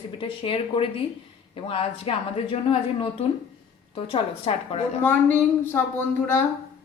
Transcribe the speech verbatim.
রেসিপিটা শেয়ার করে দিই এবং আজকে আমাদের জন্য আজকে নতুন, তো চলো স্টার্ট করা যাক। গুড মর্নিং সব বন্ধুরা,